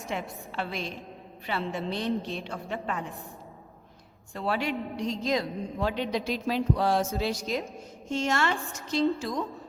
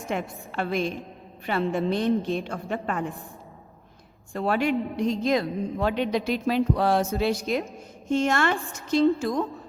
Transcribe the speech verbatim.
steps away from the main gate of the palace. So what did he give? What did the treatment uh, Suresh gave? He asked king to